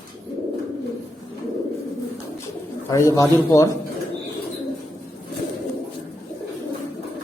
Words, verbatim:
আর এই যে বাজুর পর